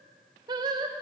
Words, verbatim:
(no speech)